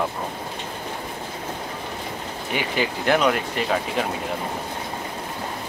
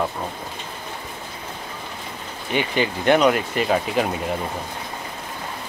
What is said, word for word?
आप लोगों को एक से एक डिज़ाइन और एक से एक आर्टिकल मिलेगा दोस्तों।